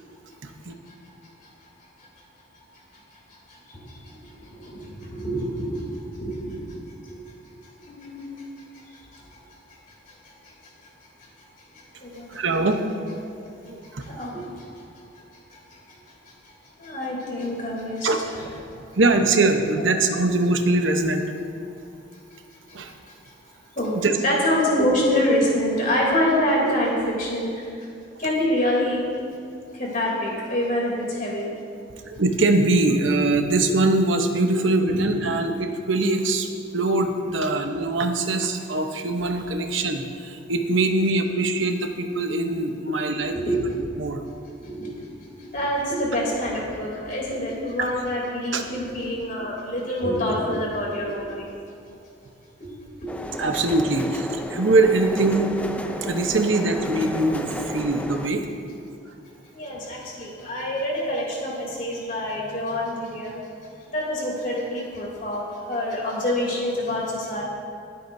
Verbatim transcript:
Hello. I think I missed. Yeah, it's here. That sounds emotionally resonant. Oh, Just that sounds emotionally resonant. I find that kind of fiction can be really cathartic, even if it's heavy. it can be. Uh, this one was beautifully written, and it really explored the nuances of human connection. It made me appreciate the people in my life even more. That's the best kind of book, isn't it? One that leaves you feeling a little more thoughtful about your own life. Absolutely. Have you read anything recently that made you feel the way? Yes, actually, I read a collection of essays by Joan Didion that was incredibly profound. Her observations about society